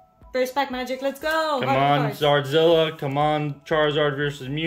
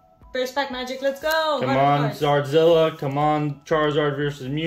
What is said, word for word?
First pack magic, let's go. Come on, Zardzilla. Come on, Charizard versus Mew.